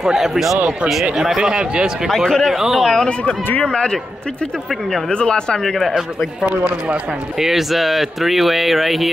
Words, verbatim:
record every no, single person. You, and I could have just recorded I could have, your own. No, I honestly couldn't. Do your magic. Take, take the freaking camera. This is the last time you're gonna ever, like, probably one of the last times. Here's a three-way right here.